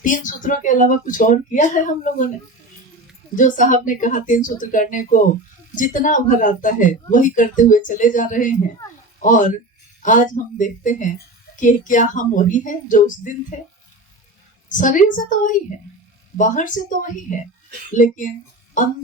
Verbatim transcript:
तीन सूत्रों के अलावा कुछ और किया है हम लोगों ने? जो साहब ने कहा तीन सूत्र करने को जितना भर आता है वही करते हुए चले जा रहे हैं, और आज हम देखते हैं कि क्या हम वही हैं जो उस दिन थे? शरीर से तो वही है, बाहर से तो वही है, लेकिन अंदर